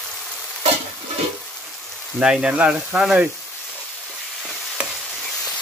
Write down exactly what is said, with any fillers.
Này nè là khá nơi